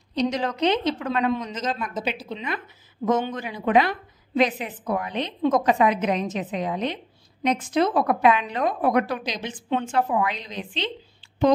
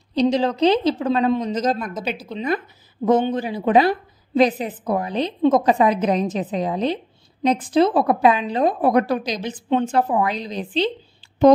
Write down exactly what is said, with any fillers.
ఇందులోకి ఇప్పుడు మనం ముందుగా మగ్గపెట్టుకున్న గోంగూరను కూడా వేసేసుకోవాలి. ఇంకొకసారి గ్రైండ్ చేసేయాలి. నెక్స్ట్ ఒక ప్యాన్లో ఒక two table spoons of oil వేసి